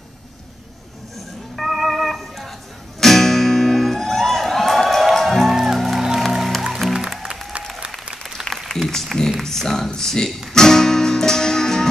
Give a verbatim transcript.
いち、に、さん、し。